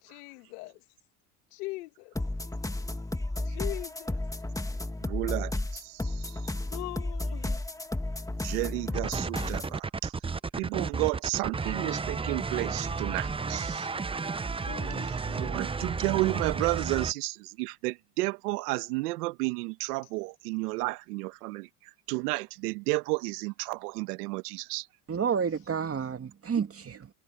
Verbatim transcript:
Jesus. Jesus. Jesus. Relax. Oh. Jeriga Sutaba. People of God, something is taking place tonight. I want to tell you, my brothers and sisters, if the devil has never been in trouble in your life, in your family, tonight the devil is in trouble in the name of Jesus. Glory to God. Thank you.